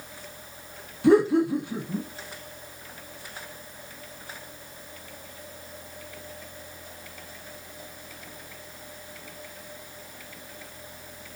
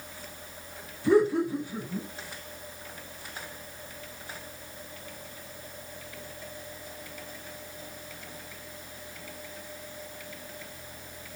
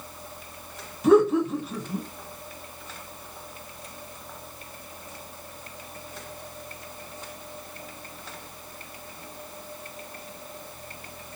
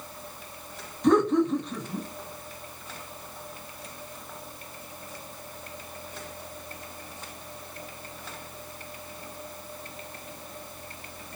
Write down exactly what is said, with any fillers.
(no speech)